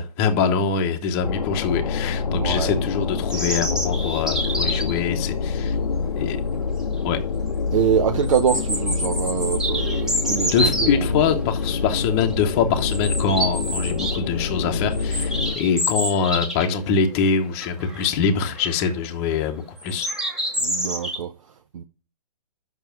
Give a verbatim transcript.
un ballon et des amis pour jouer. Donc j'essaie Ouais. toujours de trouver un moment pour, euh, pour y jouer. C'est, et, ouais. Et à quelle cadence tu joues, genre euh, tous les Deux, jours une ou... fois par, par semaine, deux fois par semaine quand, quand j'ai beaucoup de choses à faire. Et quand, euh, par exemple, l'été où je suis un peu plus libre, j'essaie de jouer euh, beaucoup plus. D'accord.